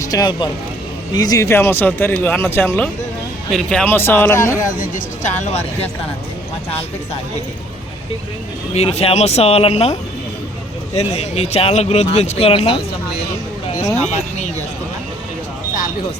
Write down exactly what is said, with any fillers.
ఇష్టంగా పార్క్ ఈజీగా ఫేమస్ అవుతారు. ఇక అన్న ఛానల్ మీరు ఫేమస్ అవ్వాలన్నా జస్ట్ ఛానల్ వర్క్ చేస్తాను మా ఛానల్ మీరు ఫేమస్ అవ్వాలన్నా ఏంది మీ ఛానల్ గ్రోత్ పెంచుకోవాలన్నా